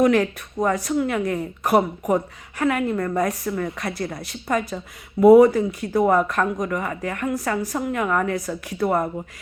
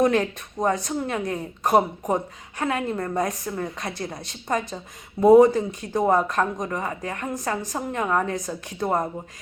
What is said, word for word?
구원의 투구와 성령의 검 곧 하나님의 말씀을 가지라. 십팔 절 모든 기도와 간구를 하되 항상 성령 안에서 기도하고